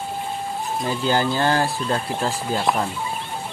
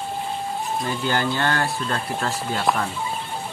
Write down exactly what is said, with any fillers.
Medianya sudah kita sediakan.